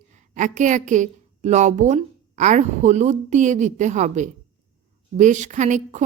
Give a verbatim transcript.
একে একে লবণ আর হলুদ দিয়ে দিতে হবে। বেশ খানিকক্ষণ